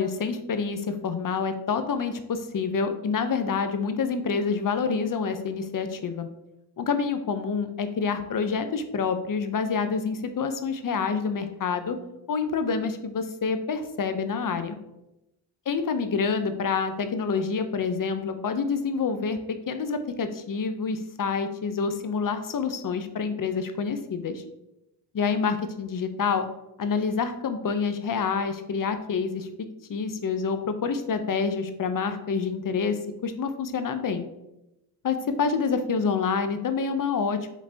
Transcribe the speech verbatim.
sem experiência formal é totalmente possível e, na verdade, muitas empresas valorizam essa iniciativa. Um caminho comum é criar projetos próprios baseados em situações reais do mercado ou em problemas que você percebe na área. Quem está migrando para a tecnologia, por exemplo, pode desenvolver pequenos aplicativos, sites ou simular soluções para empresas conhecidas. Já em marketing digital, analisar campanhas reais, criar cases fictícios ou propor estratégias para marcas de interesse costuma funcionar bem. Participar de desafios online também é uma ótima